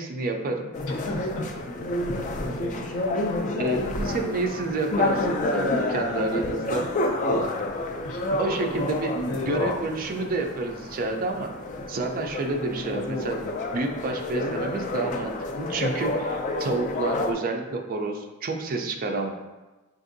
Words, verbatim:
sizi yaparım. ee, sizin iyisiniz yaparım kendi aranızda. O şekilde bir görev bölüşümü de yaparız içeride ama zaten şöyle de bir şey var. Mesela büyükbaş beslememiz daha mantıklı. Çünkü tavuklar, özellikle horoz, çok ses çıkaran